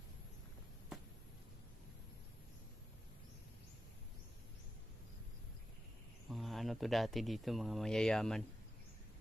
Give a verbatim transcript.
Mga ano to dati dito, mga mayayaman.